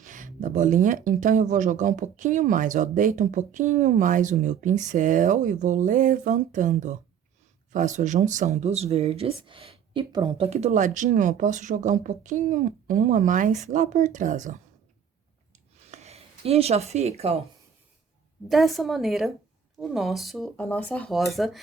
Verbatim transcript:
da bolinha. Então, eu vou jogar um pouquinho mais, ó, deito um pouquinho mais o meu pincel e vou levantando, ó. Faço a junção dos verdes e pronto. Aqui do ladinho, eu posso jogar um pouquinho, um a mais lá por trás, ó. E já fica, ó, dessa maneira, o nosso, a nossa rosa